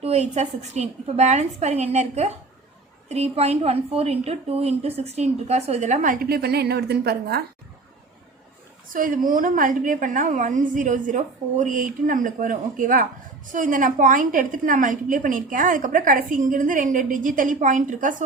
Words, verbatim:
Two எயிட்ஸா sixteen. இப்போ balance பாருங்கள் என்ன இருக்குது, three point one four into two into sixteen இருக்கா. ஸோ இதெல்லாம் மல்டிப்ளை பண்ணால் என்ன வருதுன்னு பாருங்கள். ஸோ இது மூணு மல்டிப்ளை பண்ணால் one zero zero four eight நம்மளுக்கு வரும். ஓகேவா. ஸோ இந்த நான் பாயிண்ட் எடுத்துகிட்டு நான் மல்டிப்ளை பண்ணியிருக்கேன். அதுக்கப்புறம் கடைசி இங்கேருந்து ரெண்டு டிஜிட் தள்ளி பாயிண்ட் இருக்கா. ஸோ